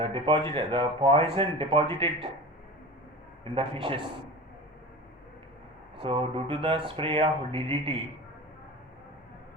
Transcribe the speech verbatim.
The deposit, the poison deposited in the fishes. So due to the spray of D D T,